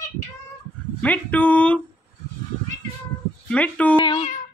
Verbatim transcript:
मिट्टू मिट्टू